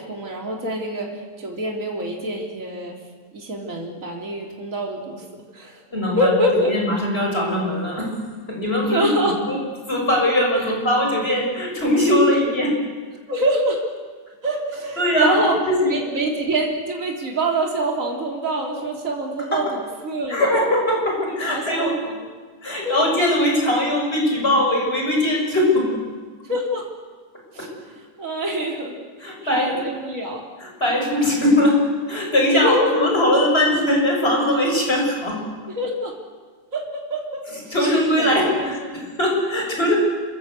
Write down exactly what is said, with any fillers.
通了，然后在那个酒店被围建一些一些门，把那个通道都堵死了。那能不能酒店马上就要找上门了？你们不要租半个月吗？怎么把我酒店重修了一遍？对呀、啊，然后就是没没几天就被举报到消防通道，说消防通道堵塞了。还有，然后建了围墙又被举报违违规建筑。哎呀，白不了，白出行了。等一下，我们讨论了半天，连房子都没选好。重生归来。